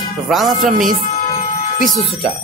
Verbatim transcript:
to run after Miss Pisusuta.